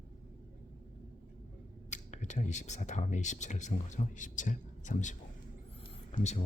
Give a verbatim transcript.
그렇죠? 이십사 다음에 이십칠을 쓴 거죠. 이십칠, 삼십오, 삼십오.